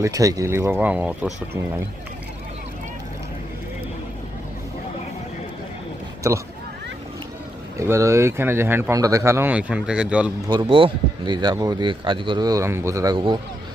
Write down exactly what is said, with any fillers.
થઈ ગયેલી બાબા, આમાં તો શૂટિંગ નહીં. চলো এবার ওইখানে যে হ্যান্ড পাম্পটা দেখালাম ওইখান থেকে জল ভরবো দিয়ে যাবো, ওইদিকে কাজ করবে, ওর আমি বসে থাকবো.